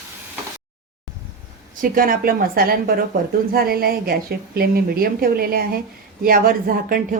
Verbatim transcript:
Chicken आपलं मसाल्यांबरोबर परतून झालेलं आहे. गॅसची फ्लेम मी मीडियम ठेवलेले आहे. यावर झाकण ठेवून